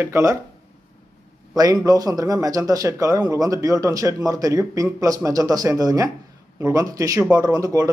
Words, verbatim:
Shade colour, plain blouse வந்துருங்க. Magenta shade colour, உங்களுக்கு வந்து டியூல் டோன் ஷேட் மாதிரி தெரியும். Pink plus magenta சேர்ந்ததுங்க. உங்களுக்கு வந்து டிஷ்யூ பார்டர் வந்து கோல்டன்